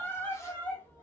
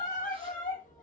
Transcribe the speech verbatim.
(no speech)